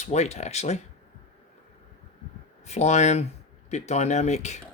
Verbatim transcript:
Sweet, actually. Flying, bit dynamic.